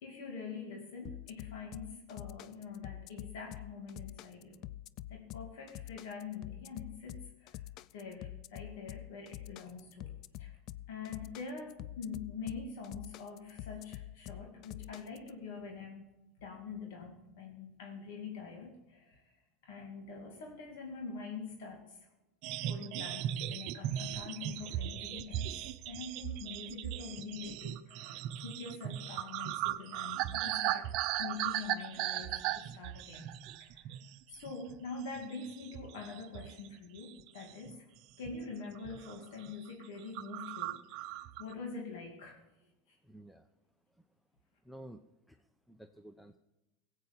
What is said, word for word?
If you really listen, it finds uh, you know that exact moment inside you, that perfect fragile memory, and it sits there, right there, where it belongs to. And there are mm, many songs of such sort which I like to hear when I'm down in the dump, when I'm really tired, and uh, sometimes when my mind starts going blank, when I can't, can't think of anything else, then I think music is the only way to keep yourself calm and stable and to start making your mind alive to start again. So now that brings me to another question for you. That is, can you remember the first time music really moved you? What was it like? Yeah. No, that's a good answer.